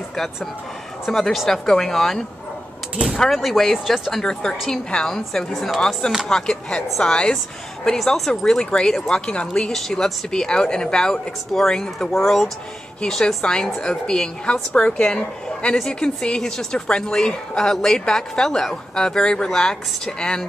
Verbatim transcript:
He's got some, some other stuff going on. He currently weighs just under thirteen pounds, so he's an awesome pocket pet size, but he's also really great at walking on leash. He loves to be out and about exploring the world. He shows signs of being housebroken, and as you can see, he's just a friendly, uh, laid-back fellow, uh, very relaxed and